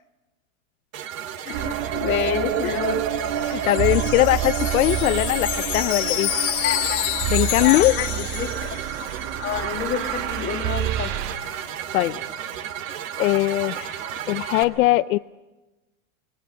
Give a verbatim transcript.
ماشي. طب انت كده بقى خدتي كويس ولا انا اللي خدتها ولا ايه؟ بنكمل. محدش لسه. اه انا لازم اخد ان هو الخط. طيب. آه الحاجة